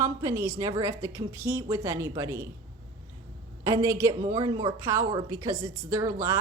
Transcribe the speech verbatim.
companies never have to compete with anybody. And they get more and more power because it's their